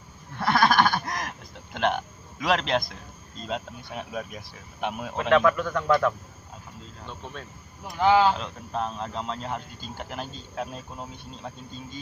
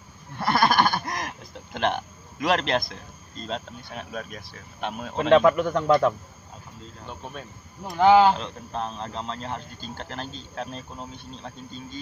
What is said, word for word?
Tidak, luar biasa. Di Batam ini sangat luar biasa. Pertama, pendapat lu tentang Batam? Alhamdulillah. No comment. Kalau tentang agamanya harus ditingkatkan lagi karena ekonomi sini makin tinggi.